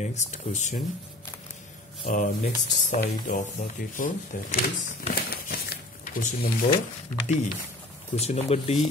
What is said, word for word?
Next question, uh, next side of the paper, that is question number D. Question number D